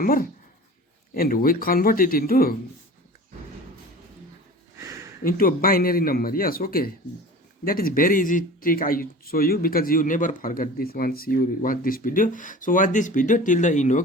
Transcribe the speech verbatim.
and we convert it into into a binary number. Yes, okay, that is very easy trick I show you because you never forget this once you watch this video. So watch this video till the end. Okay?